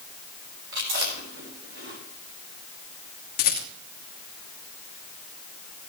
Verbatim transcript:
(no speech)